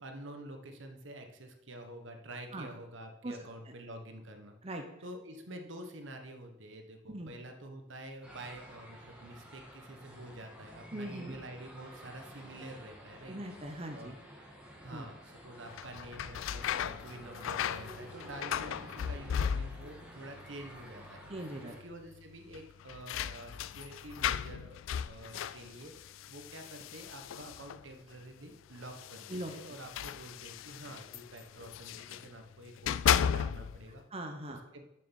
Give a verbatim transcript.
Unknown location से access किया होगा, ट्राई किया हाँ, होगा आपके उस अकाउंट में लॉगिन करना। राइट। तो इसमें दो सिनेरियो होते हैं देखो, हुँ, पहला तो होता है बाय अ, मतलब मिस्टेक किसी से हो जाता है, अपना हुँ, हुँ, ईमेल आईडी बहुत सारा सिमिलर रहता है, राइट? रहता है, हाँ जी। अ, हुँ, हाँ, सपोज़ आपका नेम है, उसका कोई नंबर वगैरह है, तो डाल के किसी का यूज़रनेम वो थोड़ा चेंज हो जाता है। चेंज हो उसकी जाता वजह से भी एक अ अ, सिक्योरिटी मेजर अ, के लिए वो क्या करते हैं, आपका अकाउंट टेम्परेरीली लॉक कर है। लो देते हैं और आपको बोलते हैं कि हाँ, टू फैक्टर ऑथेंटिकेशन आपको एक ओटीपी डालना पड़ेगा। हाँ, हाँ, उसके